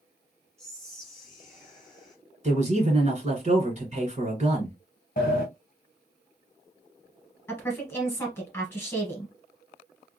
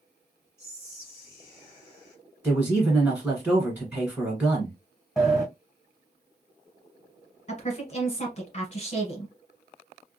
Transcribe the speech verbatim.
There was even enough left over to pay for a gun. A perfect antiseptic after shaving.